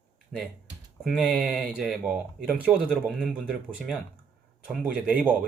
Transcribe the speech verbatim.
네, 국내 이제 뭐 이런 키워드들을 먹는 분들을 보시면 전부 이제 네이버